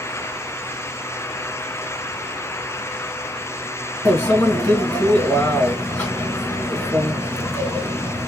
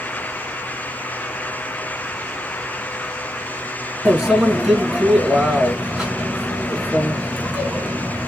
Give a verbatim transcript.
Oh, someone didn't do it loud.